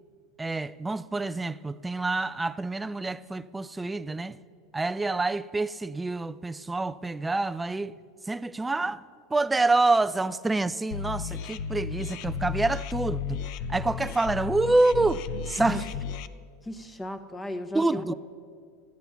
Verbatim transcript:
é, vamos, por exemplo, tem lá a primeira mulher que foi possuída, né? Aí ela ia lá e perseguia o pessoal, pegava aí, sempre tinha uma poderosa, uns trem assim, nossa, que preguiça que eu ficava, e era tudo. Aí qualquer fala era, uh, sabe? Que chato, ai, eu já tudo. Vi um...